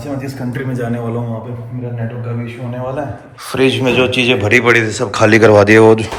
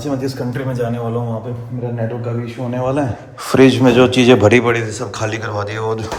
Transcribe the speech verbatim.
मैं जिस कंट्री में जाने वाला हूँ वहाँ पे मेरा नेटवर्क का भी इशू होने वाला है। फ्रिज में जो चीज़ें भरी पड़ी थी सब खाली करवा दिए। वो